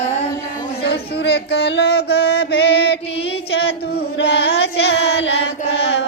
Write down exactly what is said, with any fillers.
ससुर कलोग बेटी चतुरा चालक